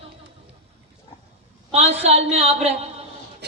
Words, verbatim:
पांच साल में आप रहे